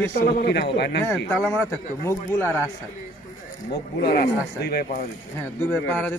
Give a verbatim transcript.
তালা মারা থাকতো মকবুল আর আসাদ মকবুল আর আসাদ দুই ভাই পাহারা দিত হ্যাঁ দুই ভাই পাহারা